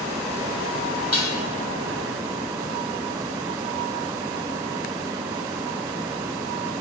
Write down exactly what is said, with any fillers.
(no speech)